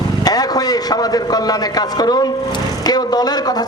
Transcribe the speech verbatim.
এক হয়ে সমাজের কল্যাণে কাজ করুন। কেউ দলের কথা